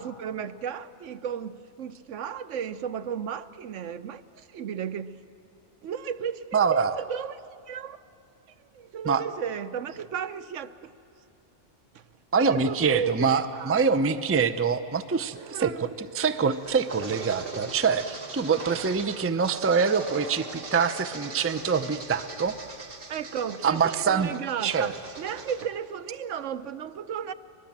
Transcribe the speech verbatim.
supermercati con, con strade, insomma, con macchine, ma è possibile che noi principalmente dove siamo? Ma, deserta, ma ti pare che sia... ma io mi chiedo, ma, ma io mi chiedo, ma tu sei, sei, sei collegata? Cioè, tu preferivi che il nostro aereo precipitasse su un centro abitato? Ecco, ammazzando, cioè... neanche il telefonino non, non potrò neanche